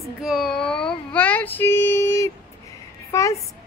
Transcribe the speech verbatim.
Let's go, Varshit. First